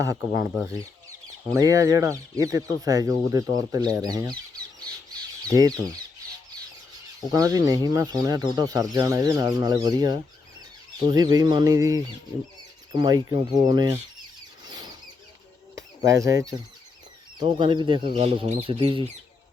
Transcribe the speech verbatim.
ਹੱਕ ਬਣਦਾ ਸੀ। ਹੁਣ ਇਹ ਆ ਜਿਹੜਾ ਇਹ ਤੇ ਤੋਂ ਸਹਿਯੋਗ ਦੇ ਤੌਰ ਤੇ ਲੈ ਰਹੇ ਆ ਦੇ ਤੂੰ। ਉਹ ਕਹਿੰਦਾ ਵੀ ਨਹੀਂ ਮੈਂ ਸੁਣਿਆ ਤੁਹਾਡਾ ਸਰ ਜਾਣਾ ਇਹਦੇ ਨਾਲ, ਨਾਲੇ ਵਧੀਆ ਤੁਸੀਂ ਬੇਈਮਾਨੀ ਦੀ ਕਮਾਈ ਕਿਉਂ ਪਵਾਉਂਦੇ ਆ ਪੈਸੇ 'ਚ। ਤਾਂ ਉਹ ਕਹਿੰਦੇ ਵੀ ਦੇਖ ਗੱਲ ਸੁਣ ਸਿੱਧੀ ਜੀ,